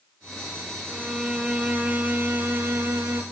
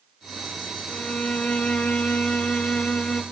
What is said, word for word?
(no speech)